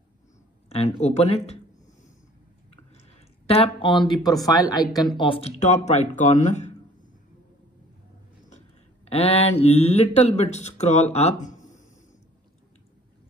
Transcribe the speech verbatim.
and open it. Tap on the profile icon of the top right corner and little bit scroll up